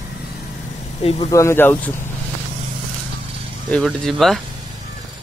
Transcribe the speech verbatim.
এইପଟୁ ଆମେ ଯାଉଛୁ, এইପଟେ ଯିବା।